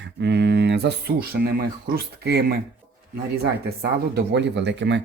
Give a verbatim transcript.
м- засушеними, хрусткими. Нарізайте сало доволі великими